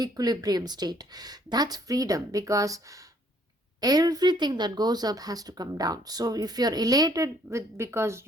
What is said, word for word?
equilibrium state. That's freedom, because everything that goes up has to come down. So if you're elated with because